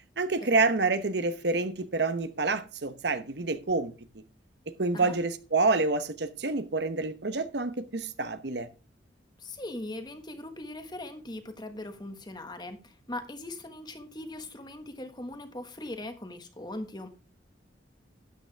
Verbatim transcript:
Anche creare una rete di referenti per ogni palazzo, sai, divide i compiti e Ah, coinvolgere scuole o associazioni può rendere il progetto anche più stabile. sì, eventi e gruppi di referenti potrebbero funzionare, ma esistono incentivi o strumenti che il comune può offrire, come i sconti o